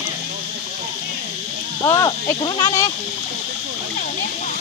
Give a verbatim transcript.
Ờ, ê, của nó nè.